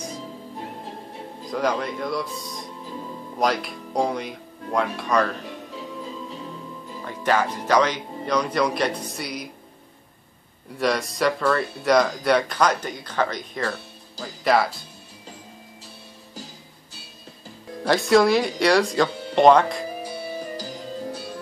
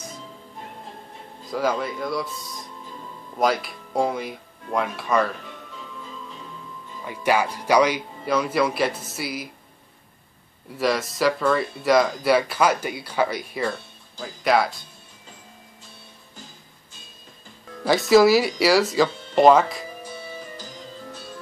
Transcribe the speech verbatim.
So that way it looks like only one card. Like that. That way you don't, you don't get to see the separate the the cut that you cut right here. Like that. Next you'll need is your black